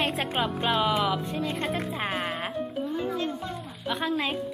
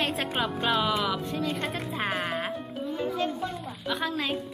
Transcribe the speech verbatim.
จะกรอบๆใช่ไหมคะจ๊ะจ๋าแล้วข้างใน